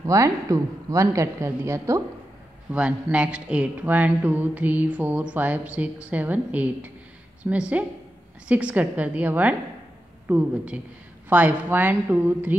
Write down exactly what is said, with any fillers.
One two, one cut कर दिया तो one. Next eight, one two three four five six seven eight, इसमें से सिक्स कट कर दिया, वन टू बचे। Five, one two three